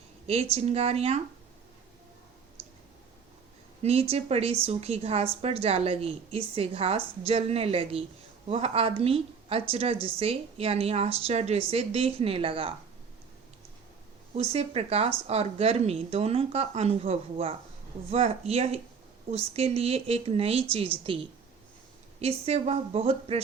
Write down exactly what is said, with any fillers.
ए चिंगारियाँ नीचे पड़ी सूखी घास पर जा लगी, इससे घास जलने लगी। वह आदमी अचरज से यानी आश्चर्य से देखने लगा। उसे प्रकाश और गर्मी दोनों का अनुभव हुआ। वह यह उसके लिए एक नई चीज थी। इससे वह बहुत